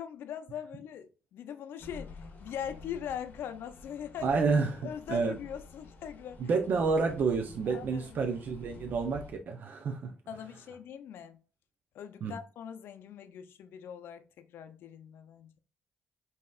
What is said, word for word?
Biraz daha böyle bir de bunun şey V I P reenkarnasyonu yani. Aynen. Özel yürüyorsun tekrar. Batman olarak doğuyorsun. Batman'in süper gücü zengin olmak ya. Sana bir şey diyeyim mi? Öldükten Hı. sonra zengin ve güçlü biri olarak tekrar dirilme bence.